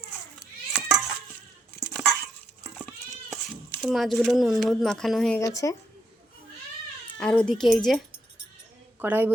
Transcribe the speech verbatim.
তো মাছগুলো নুন হলুদ মাখানো হয়ে গেছে। আর ওদিকে এই যে কড়াই